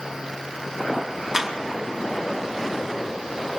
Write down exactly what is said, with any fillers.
(no speech)